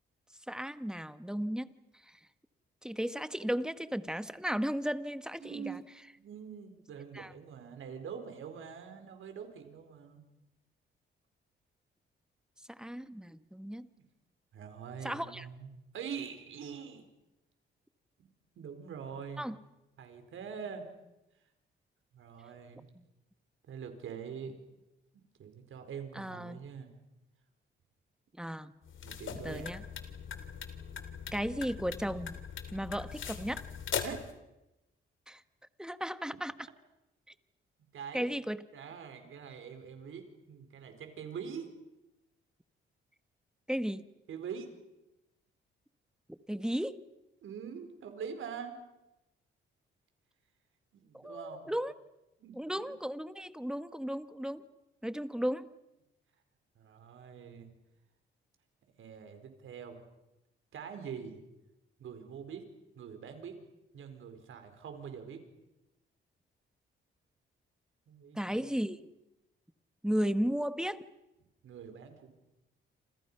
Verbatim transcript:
Xã nào đông nhất? Chị thấy xã chị đông nhất chứ còn chả có xã nào đông dân như xã chị cả. Ừm, ừm, Xem đơn nào. giản mà, này là đố mẹo mà, đâu phải đố thiệt đâu mà. Xã nào đông nhất? Xã Rồi. Hội à? Ý, ý. Đúng rồi. Không. Thầy thế. Rồi, tới lượt chị. Chị phải cho em cơ hội Ờ, nữa chứ. à, Chị từ từ ơi. nhá. Cái gì của chồng mà vợ thích cầm nhất? Cái gì Cái của đó là cái này em em biết, cái này chắc cái bí. cái gì? Cái bí. Cái ví. Ừ, hợp lý mà, đúng không? Đúng, cũng đúng, cũng đúng đi, cũng đúng, cũng đúng, cũng đúng. Nói chung cũng đúng. Rồi, ê, tiếp theo. Cái gì người mua biết, người bán biết, nhưng người xài không bao giờ biết? Không biết. Cái gì người mua biết, Người bán cũng